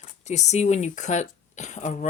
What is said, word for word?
Do you see when you cut a